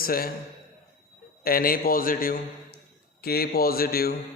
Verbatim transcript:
है Na positive, K positive,